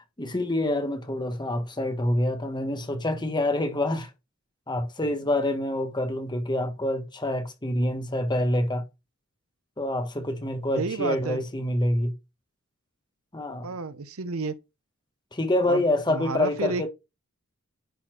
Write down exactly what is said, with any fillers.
इसीलिए यार मैं थोड़ा सा अपसेट हो गया था। मैंने सोचा कि यार एक बार आपसे इस बारे में वो कर लूं, क्योंकि आपको अच्छा एक्सपीरियंस है पहले का। तो आपसे कुछ मेरे को यही अच्छी बात है। एडवाइस ही मिलेगी। हाँ। हाँ, इसीलिए। ठीक है भाई, और ऐसा भी तुम्हारा ट्राई फिर करके। एक